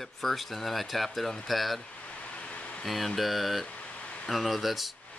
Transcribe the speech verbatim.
first, and then I tapped it on the pad, and uh, I don't know, that's